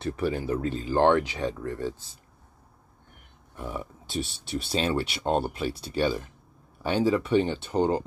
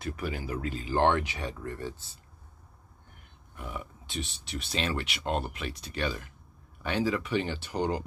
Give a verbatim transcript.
to put in the really large head rivets uh, to, to sandwich all the plates together. I ended up putting a total